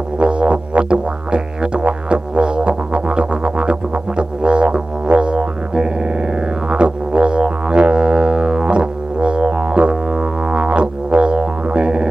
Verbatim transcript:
(no speech)